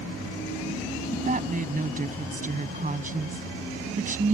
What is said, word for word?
That made no difference to her conscience, but she